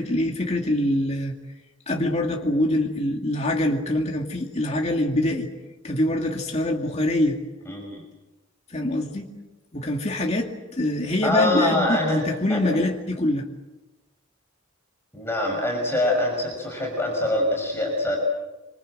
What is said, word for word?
لفكرة ال قبل برضك وجود ال ال العَجَل والكلام ده، كان في العَجَل البدائي، كان في برضك الصياغة البخارية. إمم. فاهم قصدي؟ وكان في حاجات هي بقى اللي آه، أدِّت أنت لتكوين المجالات دي كلّها. نعم، أنت أنت تحب أن ترى الأشياء ت